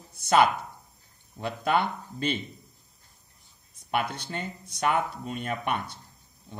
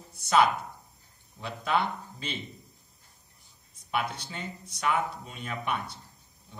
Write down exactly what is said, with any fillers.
सात वत्ता बे, પાંત્રીસ ને સાત ગુણ્યા પાંચ